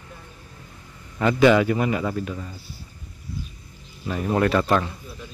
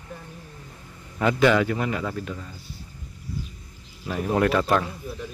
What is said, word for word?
Ada, cuman nggak tapi deras. Nah, ini mulai datang.